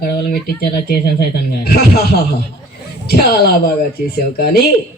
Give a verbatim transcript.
గొడవలు పెట్టించేలా చేశాను సైతాన్ గారు. చాలా బాగా చేసావు, కానీ